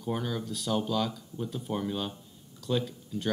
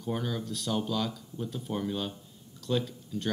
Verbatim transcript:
corner of the cell block with the formula, click and drag